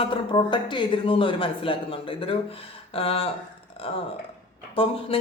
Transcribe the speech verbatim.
മാത്രം പ്രൊട്ടക്റ്റ് ചെയ്തിരുന്നു എന്ന് അവർ മനസ്സിലാക്കുന്നുണ്ട്. ഇതൊരു ഇപ്പം